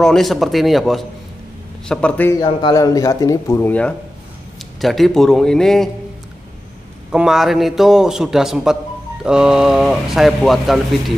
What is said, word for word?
kronis seperti ini ya bos. Seperti yang kalian lihat ini burungnya. Jadi burung ini kemarin itu sudah sempat uh, saya buatkan video